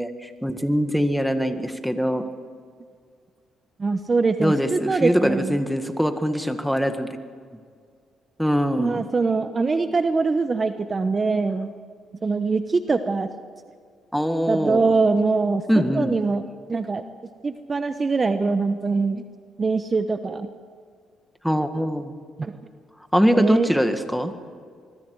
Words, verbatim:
もう全然やらないんですけど、あ、そうですね。どうです冬とかでも全然そこはコンディション変わらずで。うん。まあ、そのアメリカでゴルフ部入ってたんで、その雪とかだと、もう外にもなんか打ちっぱなしぐらいで、本当に練習とか。アメリカどちらですか？